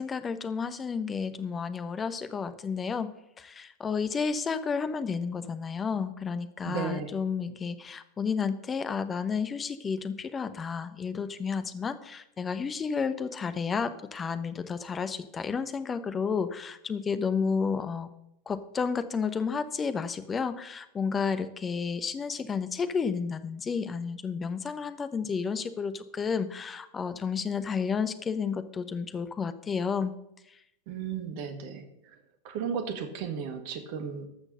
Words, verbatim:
생각을 좀 하시는 게 좀 많이 어려우실 것 같은데요. 어 이제 시작을 하면 되는 거잖아요. 그러니까 네. 좀 이렇게 본인한테 '아 나는 휴식이 좀 필요하다. 일도 중요하지만 내가 휴식을 또 잘해야 또 다음 일도 더 잘할 수 있다.' 이런 생각으로 좀 이게 너무 어 걱정 같은 걸 좀 하지 마시고요. 뭔가 이렇게 쉬는 시간에 책을 읽는다든지 아니면 좀 명상을 한다든지 이런 식으로 조금 어 정신을 단련시키는 것도 좀 좋을 것 같아요. 음 네네. 그런 것도 좋겠네요. 지금